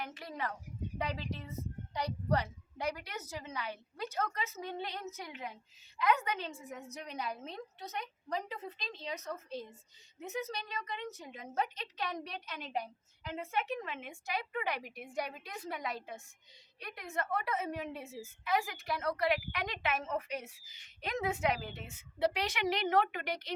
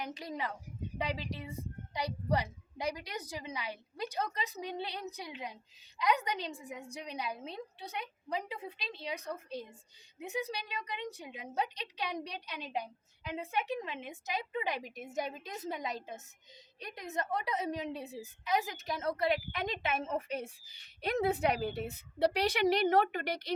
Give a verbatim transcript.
Currently now, diabetes type one, diabetes juvenile, which occurs mainly in children. As the name suggests, juvenile means to say one to fifteen years of age. This is mainly occur in children, but it can be at any time. And the second one is type two diabetes, diabetes mellitus. It is an autoimmune disease as it can occur at any time of age. In this diabetes, the patient need not to take